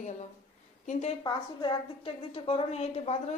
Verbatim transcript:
গেল, কিন্তু এই পাঁচুর একদিকটা একদিকটা করণে এইটা বাদ রয়েছে।